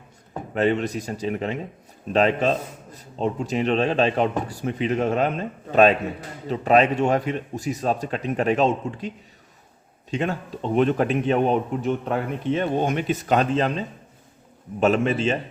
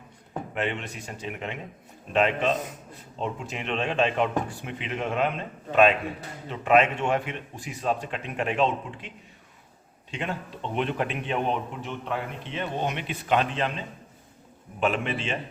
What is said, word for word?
Variable resistance change करेंगे, die का output change हो जाएगा। डाई का आउटपुट किसमें फीड कर रहा है हमने, ट्राइक में, तो ट्राइक जो है फिर उसी हिसाब से कटिंग करेगा आउटपुट की, ठीक है ना। तो वो जो कटिंग किया हुआ आउटपुट जो ट्राइक ने किया है वो हमें किस कहाँ दिया हमने, बल्ब में दिया है।